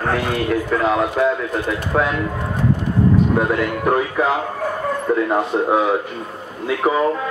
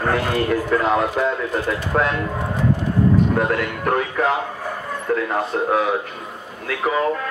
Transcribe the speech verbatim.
Nyní i finále P, Vypetek Fen, ve vedení trojka, tedy nás uh, Nikol.